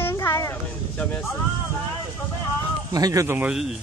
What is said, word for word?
先开了。下面是。那个怎么已